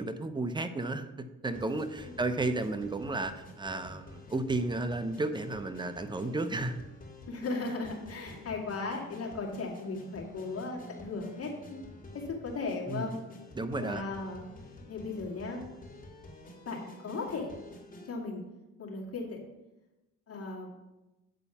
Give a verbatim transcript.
Cái thú vui khác nữa, nên cũng đôi khi thì mình cũng là, à, ưu tiên, ơ, lên trước để mà mình, à, tận hưởng trước. Hay quá, ý là còn trẻ thì mình phải cố, ơ, tận hưởng hết hết sức có thể, đúng không? Đúng rồi đó. Wow! Thế bây giờ nhá, bạn có thể cho mình một lời khuyên để, ờ